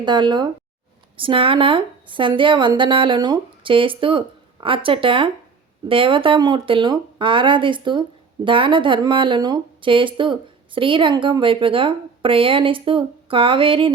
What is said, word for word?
దాల్లో స్నాన సంధ్యావందనాలను చేస్తూ అచ్చట దేవతామూర్తులను ఆరాధిస్తూ దాన ధర్మాలను చేస్తూ శ్రీరంగం వైపుగా ప్రయాణిస్తూ కావేరీ